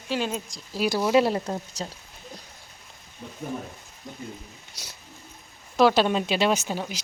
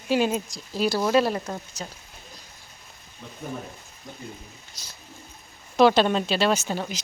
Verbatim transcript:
నేను ఈ ರೋಡೆಲ್ಲ ತೋರಿಸ್ತಾರೆ ತೋಟದ ಮಧ್ಯೆ ದೇವಸ್ಥಾನ